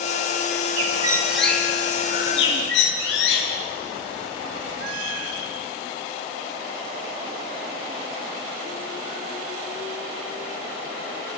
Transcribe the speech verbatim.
(no speech)